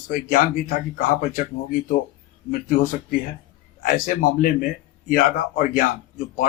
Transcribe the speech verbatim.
उसका ज्ञान भी था कि कहाँ पर जख्म होगी तो मृत्यु हो सकती है। ऐसे मामले में इरादा और ज्ञान जो